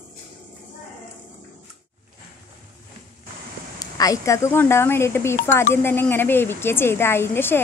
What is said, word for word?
ഇക്കാക്ക് കൊണ്ടുപോകാൻ വേണ്ടിയിട്ട് ബീഫ് ആദ്യം തന്നെ ഇങ്ങനെ വേവിക്കുക ചെയ്ത് അതിൻ്റെ ശേഷം